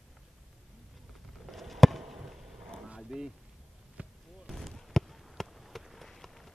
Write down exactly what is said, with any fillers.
Albi.